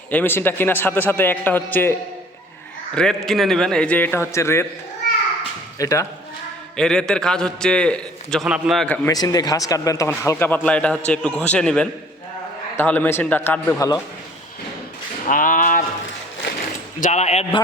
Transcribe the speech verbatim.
এই মেশিনটা কেনার সাথে সাথে একটা হচ্ছে রেত কিনে নেবেন। এই যে এটা হচ্ছে রেত, এটা এই রেতের কাজ হচ্ছে যখন আপনারা মেশিন দিয়ে ঘাস কাটবেন তখন হালকা পাতলা এটা হচ্ছে একটু ঘষে নেবেন, তাহলে মেশিনটা কাটবে ভালো। আর যারা অ্যাডভান্স